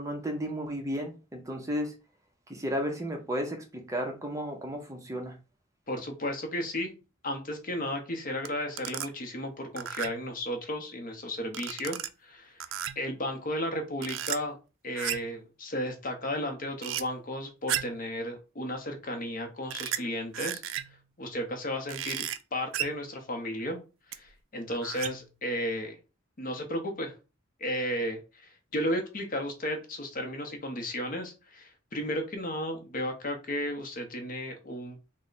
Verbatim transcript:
no entendí muy bien, entonces quisiera ver si me puedes explicar cómo, cómo funciona. Por supuesto que sí. Antes que nada, quisiera agradecerle muchísimo por confiar en nosotros y nuestro servicio. El Banco de la República eh, se destaca delante de otros bancos por tener una cercanía con sus clientes. Usted acá se va a sentir parte de nuestra familia. Entonces, eh, no se preocupe. Eh, yo le voy a explicar a usted sus términos y condiciones. Primero que nada, veo acá que usted tiene un